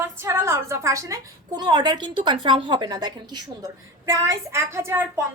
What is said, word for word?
ছাড়া লাউজা ফ্যাশনে কোনো অর্ডার কিন্তু কনফার্ম হবে না। দেখেন কি সুন্দর, প্রাইস এক হাজার